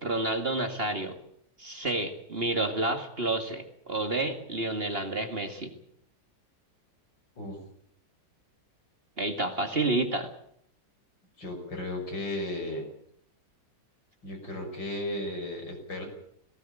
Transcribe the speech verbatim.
Ronaldo Nazario, C. Miroslav Klose o D. Lionel Andrés Messi. Uf. Ahí está, facilita. Yo creo que... Yo creo que... Espera.